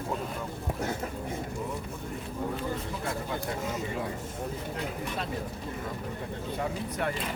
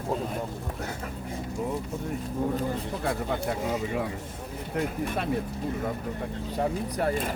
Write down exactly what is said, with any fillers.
Pokażę, patrz jak ona wygląda. To jest samiec, kurwa, to taki samica jest.